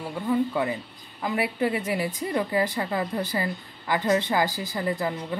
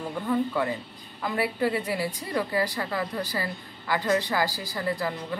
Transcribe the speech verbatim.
জন্মগ্রহণ করেন। আমরা একটু আগে জেনেছি রোকেয়া সাখাওয়াত হোসেন আঠারোশো আশি সালে জন্মগ্রহণ